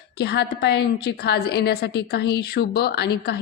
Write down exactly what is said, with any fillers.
की हातपायांची खाज येण्यासाठी काही शुभ आणि काही